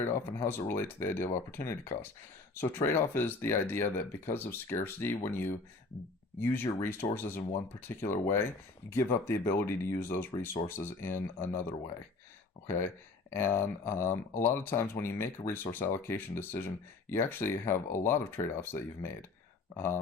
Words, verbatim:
trade-off, and how does it relate to the idea of opportunity cost? So trade-off is the idea that because of scarcity, when you use your resources in one particular way, you give up the ability to use those resources in another way, okay? And um, a lot of times when you make a resource allocation decision, you actually have a lot of trade-offs that you've made. Um,